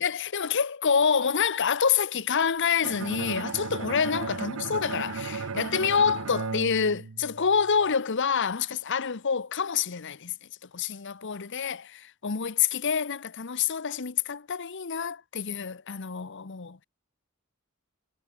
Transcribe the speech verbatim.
で、でも結構、もうなんか後先考えずに、あ、ちょっとこれなんか楽しそうだから、やってみようっとっていう、ちょっと行動力は、もしかしたらある方かもしれないですね。ちょっとこうシンガポールで、思いつきで、なんか楽しそうだし見つかったらいいなっていう、あの、もう、